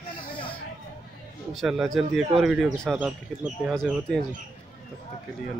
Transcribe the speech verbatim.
इंशाल्लाह जल्दी एक और वीडियो के साथ आपकी खिदमत में हाजिर होते हैं जी। तब तक के लिए